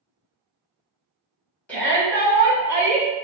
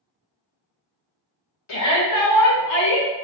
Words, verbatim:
Ten dollars? Are you